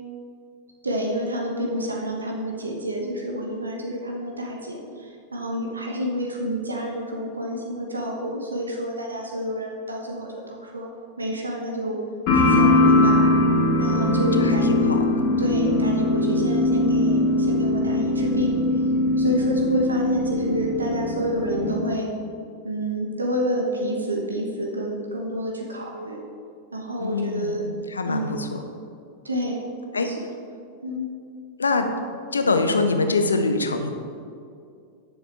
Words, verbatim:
对，因为他们并不想让他们的姐姐就是我一般就是他们的大姐，然后因还是因为出于家人的这种关心和照顾，所以说大家所有人到最后就都说：“没事儿，那就提前回吧。”然后就这还挺好的。对，反正就回去先先给先给我大姨治病。所以说就会发现，其实大家所有人都会嗯，都会为了彼此彼此更更多地去考虑。然后我觉得嗯，还蛮不嗯，错。对，诶所嗯。那就等于说你们这次旅程